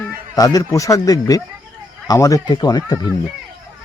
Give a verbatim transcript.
তাদের পোশাক দেখবে আমাদের থেকে অনেকটা ভিন্ন।